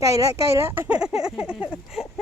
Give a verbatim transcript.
ใกล้แล้วใกล้แล้ว